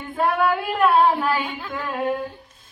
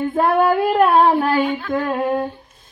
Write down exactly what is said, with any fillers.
जावा वीरा नाहीत